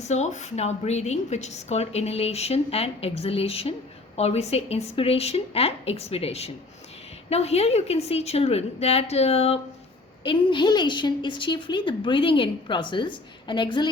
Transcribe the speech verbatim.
of now breathing, which is called inhalation and exhalation, or we say inspiration and expiration. Now here you can see, children, that uh, inhalation is chiefly the breathing in process and exhalation